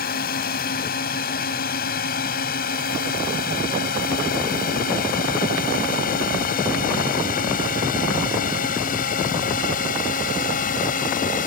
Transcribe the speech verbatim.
(no speech)